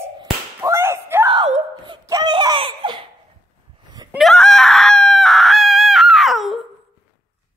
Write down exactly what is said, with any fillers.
Please, no! Give me it! No!